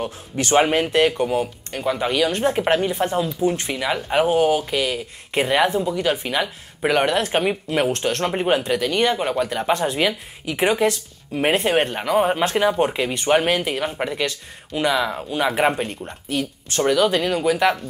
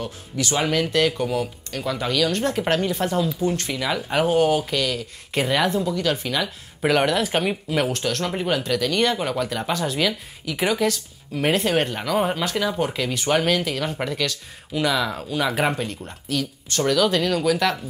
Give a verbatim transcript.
visualmente como en cuanto a guión. Es verdad que para mí le falta un punch final, algo que, que realce un poquito al final, pero la verdad es que a mí me gustó. Es una película entretenida, con la cual te la pasas bien y creo que es merece verla, ¿no? Más que nada porque visualmente y demás me parece que es una, una gran película y sobre todo teniendo en cuenta